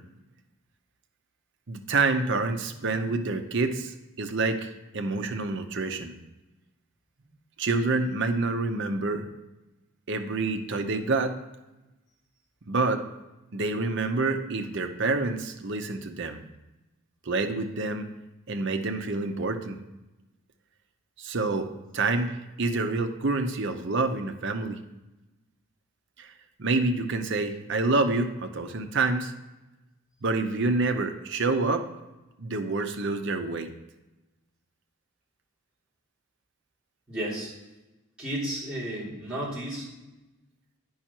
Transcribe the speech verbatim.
The time parents spend with their kids is like emotional nutrition. Children might not remember every toy they got, but they remember if their parents listened to them, played with them, and made them feel important. So, time is the real currency of love in a family. Maybe you can say, I love you a thousand times, but if you never show up, the words lose their weight. Yes, kids uh, notice